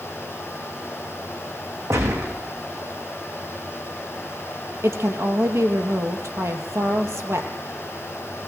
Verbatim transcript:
It can only be removed by a thorough sweat.